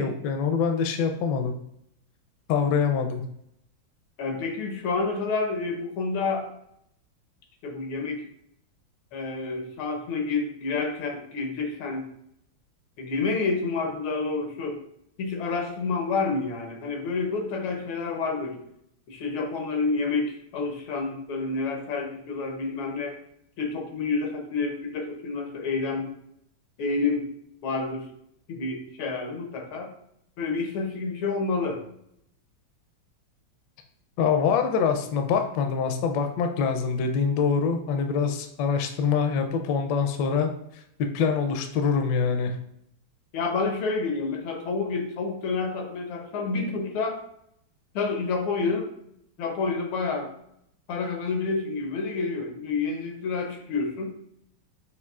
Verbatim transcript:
Yok yani onu ben de şey yapamadım. Kavrayamadım. E, peki şu ana kadar e, bu konuda işte bu yemek e, sanatına gir, girerken, gireceksen e, girme niyetin vardı daha doğrusu. Hiç araştırman var mı yani? Hani böyle mutlaka şeyler vardır. İşte Japonların yemek alışkanlıkları, neler tercih ediyorlar bilmem ne. İşte toplumun yüzde kaçını, yüzde kaçını nasıl eylem, eğilim vardır gibi şeyler mutlaka. Böyle bir istatistik gibi bir şey olmalı. Ya vardır aslında bakmadım aslında bakmak lazım dediğin doğru. Hani biraz araştırma yapıp ondan sonra bir plan oluştururum yani. Ya bana şöyle geliyor, mesela tavuk eti, tavuk döner tatmaya kalksam bir tutsa tabii Japonya'nın, Japonya'da bayağı para kazanabilirsin gibime de geliyor. Yenilikleri açıklıyorsun.